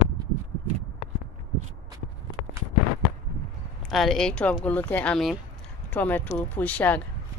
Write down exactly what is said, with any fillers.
আর এই টবগুলোতে আমি টমেটো, পুঁই শাক